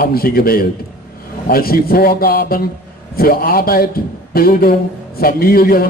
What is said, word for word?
haben Sie gewählt. Als die Vorgaben für Arbeit, Bildung, Familie